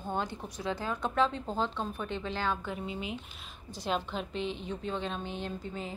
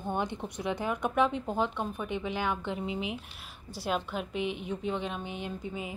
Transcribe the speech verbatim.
बहुत ही खूबसूरत है और कपड़ा भी बहुत कंफर्टेबल है। आप गर्मी में जैसे आप घर पे यूपी वगैरह में, एमपी में